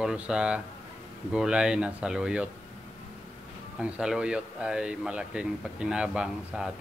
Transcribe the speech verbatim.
Sa gulay na saluyot. Ang saluyot ay malaking pakinabang sa ating